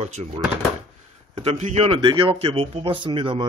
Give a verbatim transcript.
할 줄 몰랐네. 일단 피규어는 네 개밖에 못 뽑았습니다만